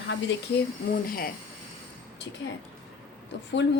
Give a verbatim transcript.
यहाँ भी देखिए मून है, ठीक है। तो फुल